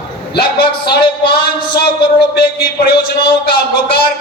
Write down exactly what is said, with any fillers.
लगभग साढ़े पांच सौ करोड़ रुपए की परियोजनाओं का लोकार्पण